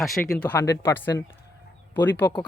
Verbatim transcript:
ঘাসে কিন্তু hundred percent পরিপক্ক